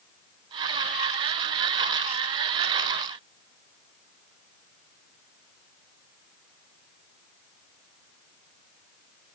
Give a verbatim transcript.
(no speech)